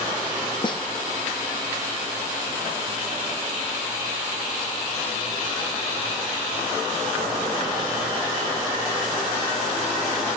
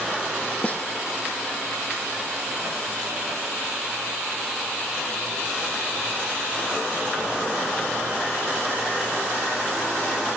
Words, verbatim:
(no speech)